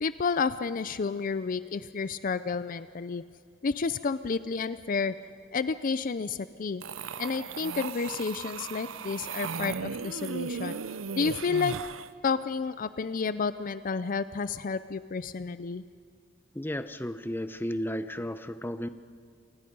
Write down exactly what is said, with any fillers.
People often assume you're weak if you struggle mentally, which is completely unfair. Education is a key, and I think conversations like this are part of the solution. Do you feel like talking openly about mental health has helped you personally? Yeah, absolutely. I feel lighter after talking.